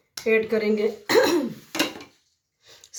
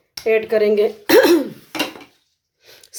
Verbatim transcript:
add करेंगे